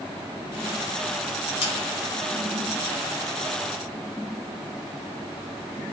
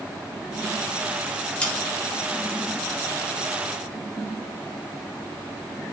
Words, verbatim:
(no speech)